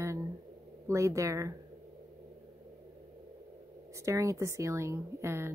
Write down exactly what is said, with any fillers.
and laid there staring at the ceiling and